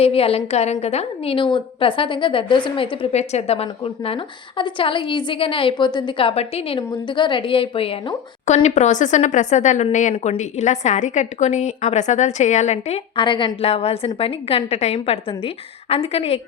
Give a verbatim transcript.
దేవి అలంకారం కదా, నేను ప్రసాదంగా దద్దోజనం అయితే ప్రిపేర్ చేద్దాం అనుకుంటున్నాను. అది చాలా ఈజీగానే అయిపోతుంది కాబట్టి నేను ముందుగా రెడీ అయిపోయాను. కొన్ని ప్రాసెస్ ఉన్న ప్రసాదాలు ఉన్నాయి అనుకోండి, ఇలా శారీ కట్టుకొని ఆ ప్రసాదాలు చేయాలంటే అరగంటలో అవ్వాల్సిన పని గంట టైం పడుతుంది. అందుకని